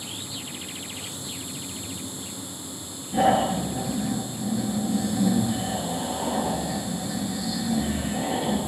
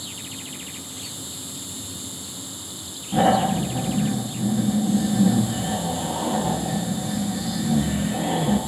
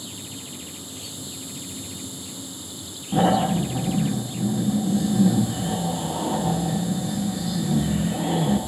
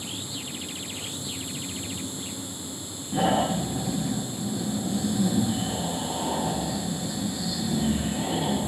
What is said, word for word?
(no speech)